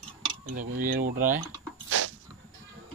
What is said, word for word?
देखो ये उड़ रहा है।